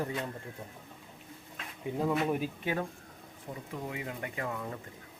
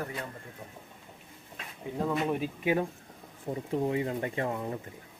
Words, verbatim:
അറിയാൻ പറ്റത്തുള്ളൂ. പിന്നെ നമ്മൾ ഒരിക്കലും പുറത്തു പോയി വെണ്ടയ്ക്ക വാങ്ങത്തില്ല.